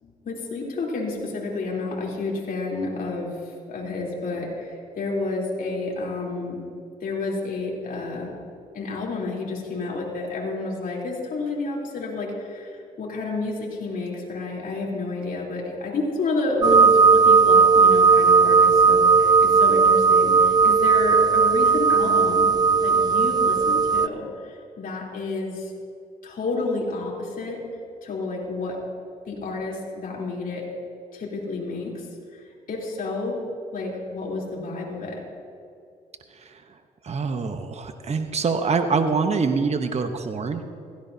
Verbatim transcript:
With Sleep Token specifically, I'm not a huge fan of of his, but there was a, um there was a, uh an album that he just came out with that everyone was like, "It's totally the opposite of, like, what kind of music he makes," but I I have no idea, but I think he's one of the one of those flippy-flop, you know, kind of artists, so it's so interesting. Is there a recent album that you've listened to that is totally opposite to, like, what the artist that made it typically makes? If so, like, what was the vibe of it? Oh, and so I I wanna immediately go to Korn.